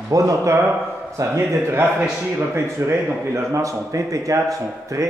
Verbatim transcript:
Bonne hauteur, ça vient d'être rafraîchi, repeinturé, donc les logements sont impeccables, sont très